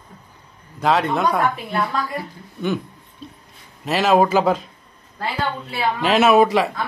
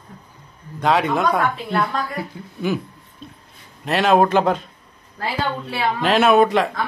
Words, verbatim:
தாடிலாம் சாப்பிட்டீங்களா அம்மாக்கு? ம் நைனா வீட்ல பார். நைனா வீட்லயா? நைனா வீட்ல